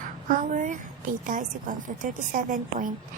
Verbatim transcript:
hour, data is equal to thirty-seven point